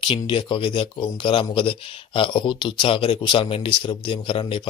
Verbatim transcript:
කින්ඩියක් වගේ දෙයක් වුන් කරා. මොකද ඔහුත් උත්සාහ කරේ කුසල් මෙන්ඩිස් කරපු දේම කරන්න එපා